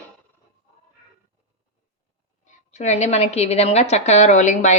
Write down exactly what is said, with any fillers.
చూడండి మనకి ఈ విధంగా చక్కగా రోలింగ్ బయట